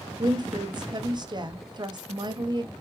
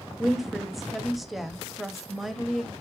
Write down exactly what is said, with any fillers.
Winfried's heavy step thrust mightily